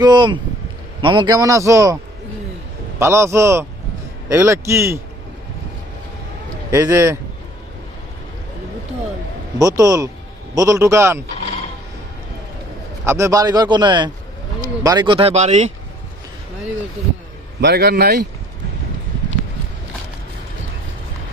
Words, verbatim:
মামু কেমন আছো? ভালো আছো? এগুলা কি? এই যে বোতল বোতল দোকান। আপনার বাড়ি ঘর কোনে? বাড়ি কোথায়? বাড়ি বাড়ি ঘর নাই।